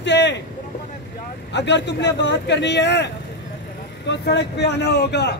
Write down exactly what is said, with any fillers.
अगर तुमने बात करनी है तो सड़क पे आना होगा।